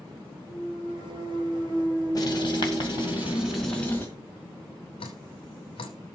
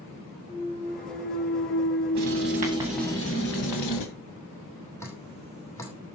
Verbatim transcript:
(no speech)